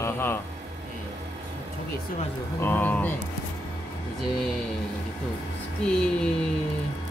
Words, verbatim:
아하. 네, 저게 있어가지고 하긴 아. 하는데 이제 이게 또 스키